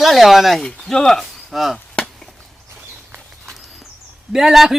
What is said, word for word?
લેવાના છે જો હા બે લાખ